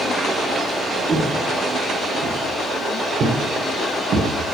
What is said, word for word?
(no speech)